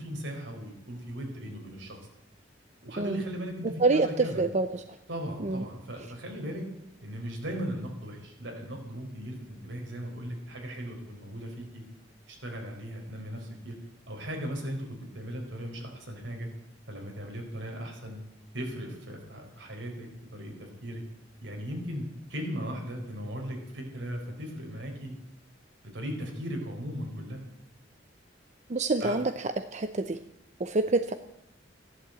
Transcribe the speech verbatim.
في مساحة ويكون في وِدّ بيني وبين الشخص ده، وحد اللي إمم، خلّي بالِك أنتِ في كذا الطريقة بتفرق كذا برضه صح، طبعًا، إمم. طبعًا، ف فخلّي بالِك إن مش دايمًا النقد وِحِش، لأ النقد ممكن يلفت انتباهِك زي ما باقول لِك حاجة حلوة تكون موجودة فيكِ، تشتغلي عليها، تنمّي نفسِك فيها، أو حاجة مثلًا أنتِ كنتِ بتعمليها بطريقة مش أحسن حاجة، فلمّا تعمليها بطريقة أحسن تفرق في في في حياتِك، في طريقة تفكيرِك، يعني يمكن كلمة واحدة تنوّر لِك فكرة فتفرق معاكِ في طريقة تفكيرِك عمومًا كلّها. بُص أنت ف عندك حق في الحتّة دي، وفكرة ف